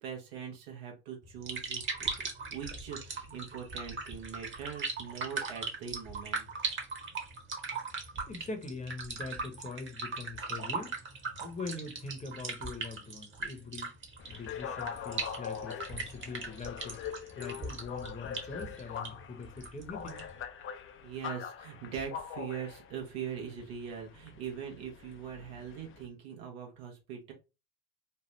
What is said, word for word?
Patients have to choose which important thing matters more at the moment. Exactly, and that the choice becomes heavier when you think about your loved ones. Every decision feels like responsibility, like like one wrong choice and could affect everything. Yes, that fears, uh, fear is real. Even if you are healthy, thinking about hospital